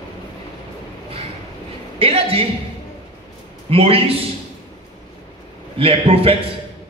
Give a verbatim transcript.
Il a dit, Moïse, les prophètes